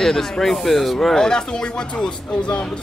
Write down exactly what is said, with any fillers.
Yeah, the Springfield, right. Oh, that's the one we went to. It was, it was um.